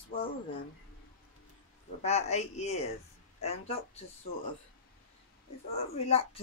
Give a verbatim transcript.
swollen for about eight years, and doctors sort of, they sort of reluctant